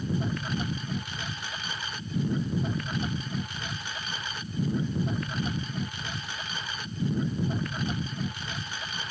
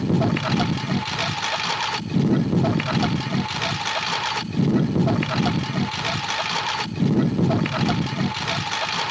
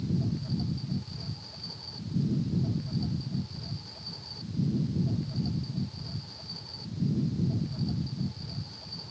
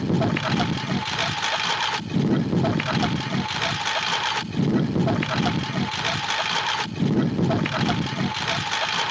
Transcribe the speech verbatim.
(no speech)